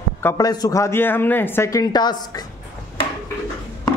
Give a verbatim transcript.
कपड़े सुखा दिए हमने। Second task,